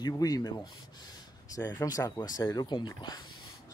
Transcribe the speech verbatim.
du bruit, mais bon, c'est comme ça, quoi. C'est le comble, quoi.